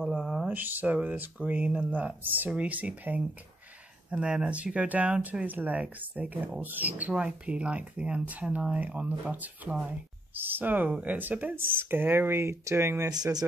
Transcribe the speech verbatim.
collage. So this green and that cerise pink. And then as you go down to his legs, they get all stripy like the antennae on the butterfly. So it's a bit scary doing this as a